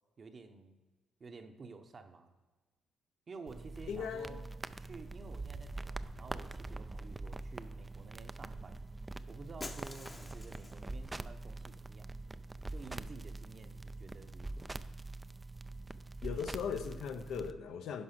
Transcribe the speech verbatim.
有一点有点不友善嘛？因为我其实也想说去，因为我现在在台湾，然后我其实有考虑说去美国那边上班。我不知道说你觉得美国那边上班风气怎么样？就以你自己的经验，你觉得如何？有的时候也是看个人啊。我像